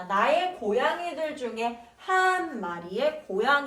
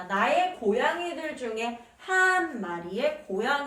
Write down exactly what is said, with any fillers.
나의 고양이들 중에 한 마리의 고양이